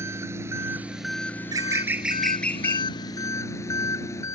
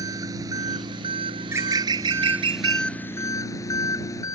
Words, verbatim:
(no speech)